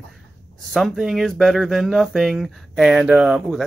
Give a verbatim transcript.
something is better than nothing. And, um, ooh, that's